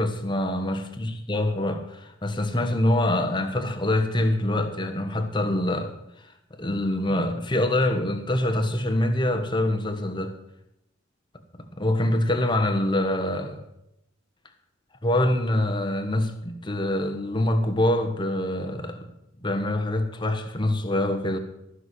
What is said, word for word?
بس ما ما شفتوش الصراحة بقى. بس أنا سمعت إن هو يعني فتح قضايا كتير دلوقتي يعني، وحتى ال... ال... في قضايا انتشرت على السوشيال ميديا بسبب المسلسل ده. هو كان بيتكلم عن ال... حوار إن الناس بت... اللي هما الكبار ب... بيعملوا حاجات وحشة في الناس الصغيرة وكده.